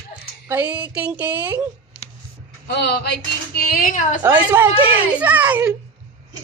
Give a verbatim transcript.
Kay King King. Oh, kay King King. Oh, smile, oh, smile, King, smile.